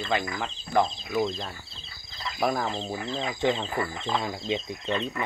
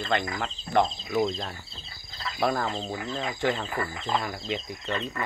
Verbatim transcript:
Vành mắt đỏ lồi ra này. Bác nào mà muốn chơi hàng khủng, chơi hàng đặc biệt thì clip này